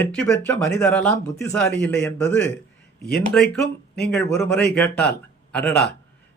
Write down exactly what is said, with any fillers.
வெற்றி பெற்ற மனிதரெல்லாம் புத்திசாலி இல்லை என்பது இன்றைக்கும் நீங்கள் ஒரு முறை கேட்டால் அடடா